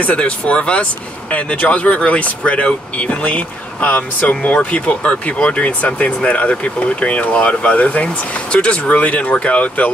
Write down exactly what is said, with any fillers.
So there's four of us, and the jobs weren't really spread out evenly. Um, so more people, or people were doing some things, and then other people were doing a lot of other things. So it just really didn't work out. The